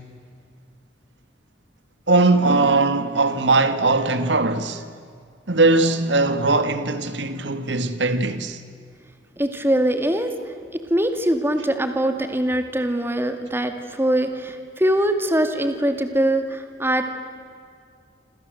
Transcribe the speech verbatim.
One uh, of my all time favorites. There's a raw intensity to his paintings. It really is. It makes you wonder about the inner turmoil that fu- fueled such incredible art